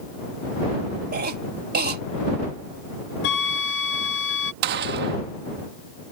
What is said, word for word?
(no speech)